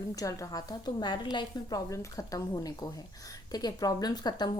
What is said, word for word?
चल रहा था, तो मैरिड लाइफ में प्रॉब्लम्स ख़त्म होने को है। ठीक है, प्रॉब्लम्स ख़त्म